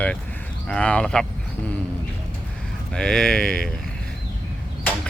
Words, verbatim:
เอาละครับนี่ของ